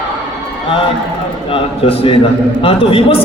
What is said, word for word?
아, 아 좋습니다. 아 또 위버스